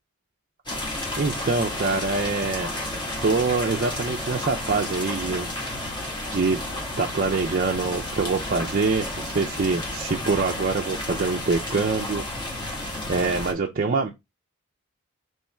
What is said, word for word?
Então, cara, é. Tô exatamente nessa fase aí de estar planejando o que eu vou fazer. Não sei se, se por agora eu vou fazer um intercâmbio, é, mas eu tenho uma.